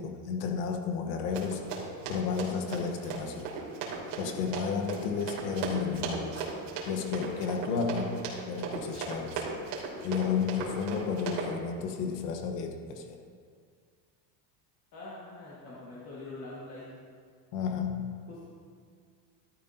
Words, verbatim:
entrenados como guerreros, probados hasta la extenuación. Los que no eran útiles eran eliminados, los que, que actuaban eran desechados. El error profundo cuando el movimiento se disfraza de educación. Ah, el campamento de Irlanda. Ajá.